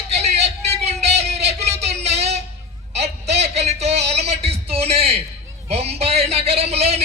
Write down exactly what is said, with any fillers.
అగ్నిగుండాలు రగులుతున్నా అర్ధాకలితో అలమటిస్తూనే బొంబాయి నగరంలోని